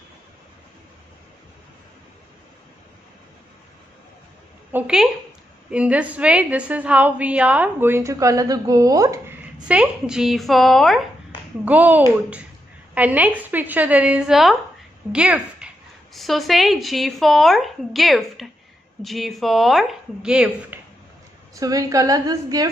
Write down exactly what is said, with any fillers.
Okay, in this way, this is how we are going to color the goat. Say G for goat. And next picture there is a gift. So say G for gift. G for gift. So we'll color this gift.